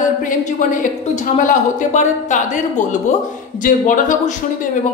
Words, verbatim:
প্রেম জীবনে একটু ঝামেলা হতে পারে তাদের বলবো যে বড় ঠাকুর শনিদেব এবং